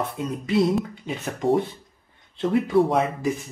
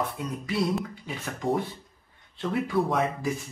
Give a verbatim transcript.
of any beam, let's suppose. So we provide this